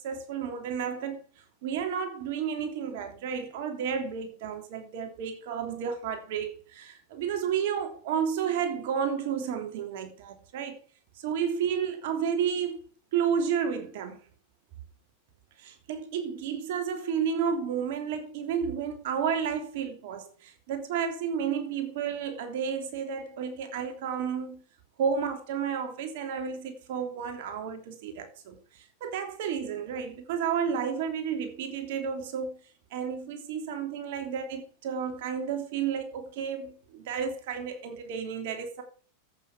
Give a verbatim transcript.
successful more than us, that we are not doing anything bad, right? Or their breakdowns, like their breakups, their heartbreak, because we also had gone through something like that, right? So we feel a very closure with them. Like it gives us a feeling of moment, like even when our life feel paused. That's why I've seen many people, uh, they say that okay, I'll come home after my office and I will sit for one hour to see that. So but that's the reason, right? Because our life are very repeated also, and if we see something like that, it uh, kind of feel like okay, that is kind of entertaining, that is